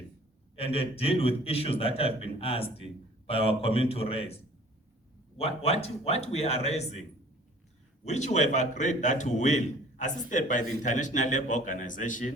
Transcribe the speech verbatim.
and they deal with issues that have been asked by our community to raise. What, what, what we are raising, which we have agreed that we will, assisted by the International Labour Organization,